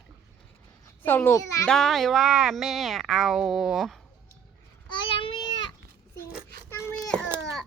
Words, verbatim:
สรุปได้ว่าแม่เอาเออยังมีสิ่งยังมีเออ